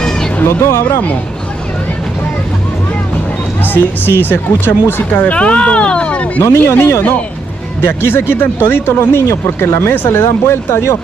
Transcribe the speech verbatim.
Los dos abramos. Si, si se escucha música de fondo. No, no niños, niños, no. De aquí se quitan toditos los niños porque la mesa le dan vuelta. Adiós.